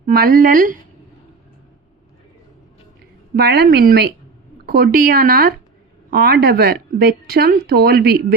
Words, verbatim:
மல்லல் வளமின்மை, கொடியானார், ஆடவர், வெற்றம், தோல்வி.